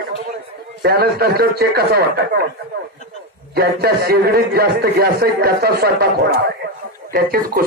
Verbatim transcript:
Balance नसल्यावर check कसा वाटतं? ज्याच्या शेगडीत जास्त गॅस आहे त्याचा स्वयंपाक होणार, त्याचीच